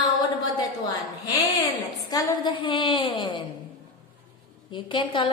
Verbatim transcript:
Now, what about that one? Hand. Let's color the hand. You can color